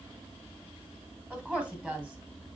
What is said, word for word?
Of course it does.